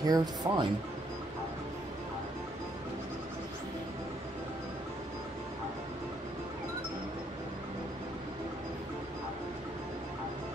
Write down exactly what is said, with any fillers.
here fine.